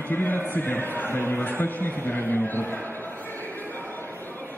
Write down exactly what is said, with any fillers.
Екатерина Цыбер, Дальневосточный федеральный округ.